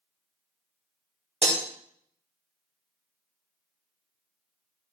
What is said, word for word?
(no speech)